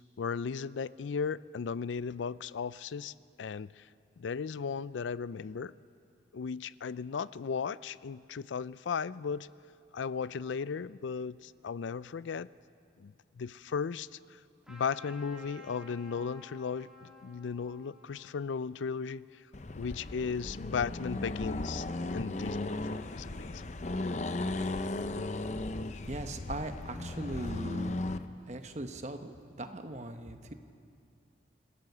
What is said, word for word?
were released that year and dominated box offices. And there is one that I remember, which I did not watch in two thousand five, but I watched it later. But I'll never forget the first Batman movie of the Nolan trilogy, the Nolan, Christopher Nolan trilogy, which is Batman Begins, and this movie is amazing. Yes, I actually I actually saw that one in